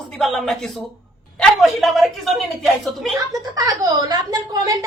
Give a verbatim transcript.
বুঝতে পারলাম না কিছু। এই মহিলা আমারে কি জন্য নিতে আইছো তুমি? আপনি তো পাগল, আপনার কমেন্ট